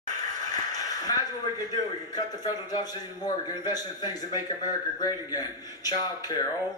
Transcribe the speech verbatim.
Imagine what we could do. We could cut the federal deficit even more. We could invest in things that make America great again. Child care, old